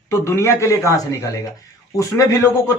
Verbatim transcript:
तो दुनिया के लिए कहाँ से निकालेगा? उसमें भी लोगों को